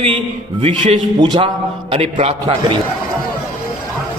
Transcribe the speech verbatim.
વિશેષ પૂજા અને પ્રાર્થના કરી.